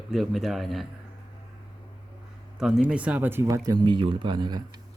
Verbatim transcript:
เลือกไม่ได้นะตอนนี้ไม่ทราบว่าที่วัดยังมีอยู่หรือเปล่านะครับ